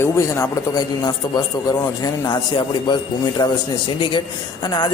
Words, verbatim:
એવું બી છે ને આપણે તો કાંઈ નાસ્તો બાસ્તો કરવાનો છે ને. આ છે આપણી બસ ભૂમિ ટ્રાવેલ્સની સિન્ડિકેટ. અને આજે